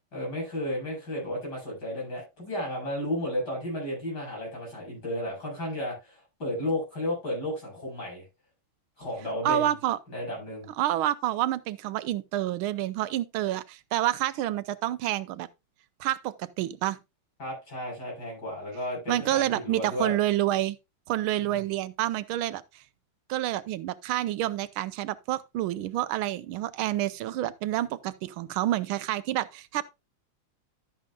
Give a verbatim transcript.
เออไม่เคยไม่เคยบอกว่าจะมาสนใจเรื่องเนี้ยทุกอย่างอะมารู้หมดเลยตอนที่มาเรียนที่มหาลัยธรรมศาสตร์อินเตอร์แหละค่อนข้างจะเปิดโลกเขาเรียกว่าเปิดโลกสังคมใหม่ของแบบว่าเบนอ้อว่าเพราะในระดับหนึ่งอ้อว่าเพราะว่ามันเป็นคำว่าอินเตอร์ด้วยเบนเพราะอินเตอร์อะแปลว่าค่าเทอมมันจะต้องแพงกว่าแบบภาคปกติปะครับใช่ใช่แพงกว่าแล้วก็เป็นมันก็เลยแบภาษาอังกฤษบมีแต่คนล้วนด้วยรวยๆคนรอืวยๆเรียนม ป่ะมันก็เลยแบบก็เลยแบบเห็นแบบค่านิยมในการใช้แบบพวกหลุยพวกอะไรอย่างเงี้ยพวกแอร์เมสก็คือแบบเป็นเรื่องปกติของเขาเหมือนคล้ายๆที่แบบถ้า